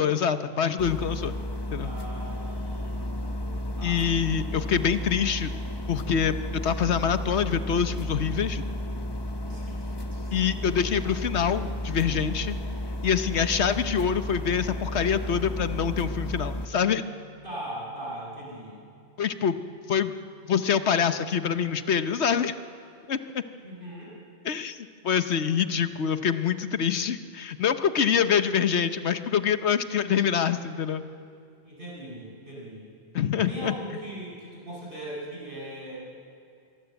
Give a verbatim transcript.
Exato, a parte do que lançou, entendeu? E eu fiquei bem triste porque eu tava fazendo a maratona de ver todos os filmes horríveis e eu deixei pro final Divergente e assim, a chave de ouro foi ver essa porcaria toda pra não ter um filme final, sabe? Tá, tá, entendi. Foi tipo, foi você é o palhaço aqui pra mim no espelho, sabe? Foi assim, ridículo, eu fiquei muito triste. Não porque eu queria ver Divergente, mas porque eu queria que terminasse, entendeu? Entendi, entendi. Tem algo que, que tu considera que é